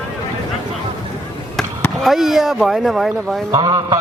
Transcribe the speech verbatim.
अय्या भएन भएन भएन